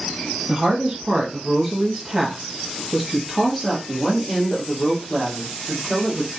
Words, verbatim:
The hardest part of Rosalie's task was to toss up one end of the rope ladder until it would